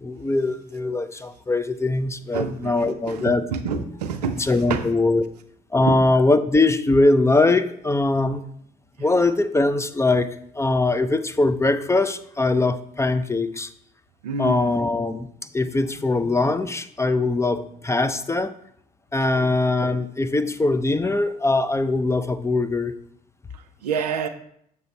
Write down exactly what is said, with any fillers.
will do like some crazy things, but now I know that it's around the world. Uh, what dish do I like? Um, well, it depends. Like, uh, if it's for breakfast, I love pancakes. Mm. Um, if it's for lunch, I will love pasta, and if it's for dinner, uh, I will love a burger. Yeah.